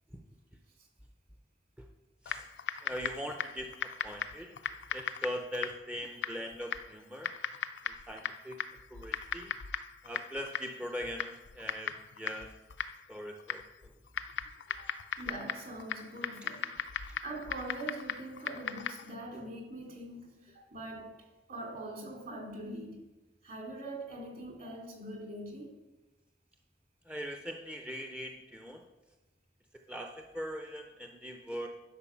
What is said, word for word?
Uh, you won't be disappointed. It's got that same blend of humor and scientific accuracy. Uh, plus, the protagonist is just so resourceful. That sounds perfect. I'm always looking for books that make me think but are also fun to read. Have you read anything else good lately? I recently reread Dune. It's a classic for a reason, and the world